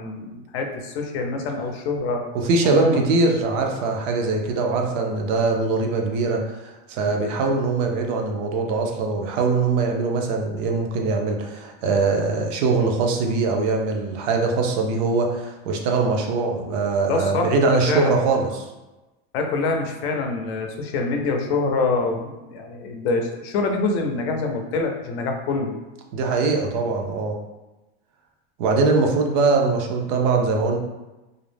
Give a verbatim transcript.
حياة السوشيال مثلا او الشهرة. وفي شباب كتير عارفة حاجة زي كده وعارفة إن ده له ضريبة كبيرة، فبيحاولوا إن هم يبعدوا عن الموضوع ده أصلا، وبيحاولوا إن هم يعملوا مثلا إيه، ممكن يعمل آه، شغل خاص بيه أو يعمل حاجة خاصة بيه هو، ويشتغل مشروع ده آه، الصح بعيد عن الشهرة فعلا. خالص. هاي كلها مش فعلا سوشيال ميديا وشهرة يعني، ده الشهرة دي جزء من النجاح زي ما قلت لك، مش النجاح كله. دي حقيقة طبعا اه. وبعدين المفروض بقى المشروع طبعا زي ما قلنا